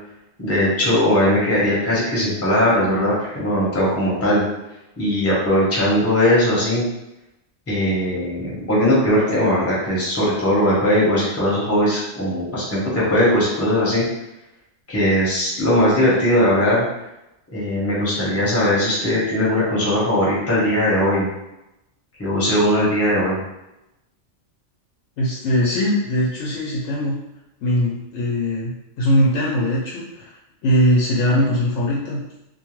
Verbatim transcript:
De hecho, ahí me quedaría casi que sin palabras, ¿verdad? Porque no, no tengo como tal. Y aprovechando eso así, eh, volviendo al primer tema, ¿verdad? Que es sobre todo lo de juegos y todos esos hobbies como pasatiempos de juegos y cosas así, que es lo más divertido de hablar. Eh, me gustaría saber si usted tiene alguna consola favorita al día de hoy, que use uno al día de hoy. Este, sí, de hecho sí, sí tengo. Mi, eh, es un Nintendo, de hecho. Eh, sería mi consola favorita.